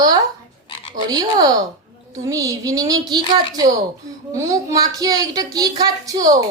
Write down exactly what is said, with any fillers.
Oreo তুমি evening এ কি খাচ্ছো? মুখ মাখিয়ে এটা কি খাচ্ছো?